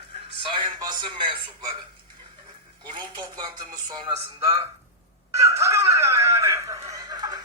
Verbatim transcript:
Sayın basın mensupları, kurul toplantımız sonrasında tabii olacak yani.